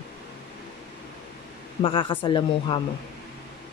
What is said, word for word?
makakasalamuha mo.